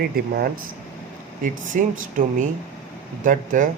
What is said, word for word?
demands, it seems to me that the